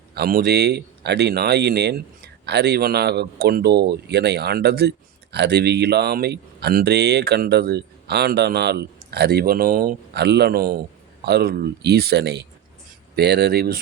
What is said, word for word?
அமுதே அடி நாயினேன் அறிவனாக கொண்டோ என ஆண்டது அறிவியிலாமை அன்றே கண்டது ஆண்டனால் அறிவனோ அல்லனோ அருள் ஈசனே. பேரறிவு